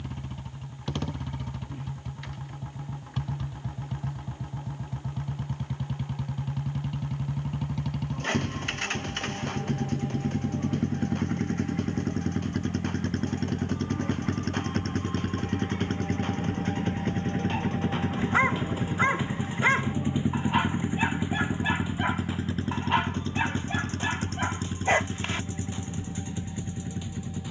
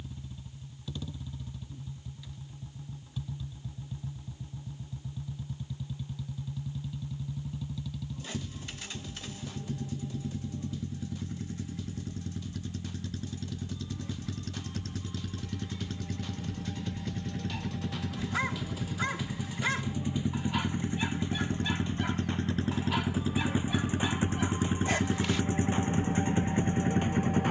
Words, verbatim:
(no speech)